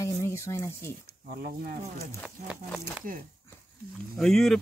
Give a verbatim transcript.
Ini kisahnya nasi. Kalau nggak,